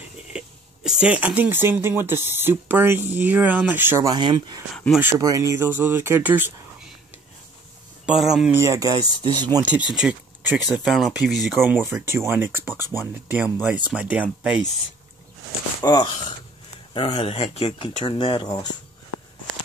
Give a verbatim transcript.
Say, I think same thing with the superhero. I'm not sure about him. I'm not sure about any of those other characters. But, um, yeah, guys. This is one tips and trick, tricks I found on P V Z Garden Warfare two on Xbox One. The damn lights, my damn face. Ugh. I don't know how the heck you can turn that off.